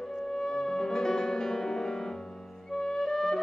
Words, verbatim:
(no speech)